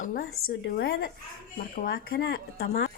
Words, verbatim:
Allah soo dhawaada marka waa kana tamaam